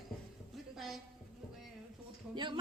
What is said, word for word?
เยอะ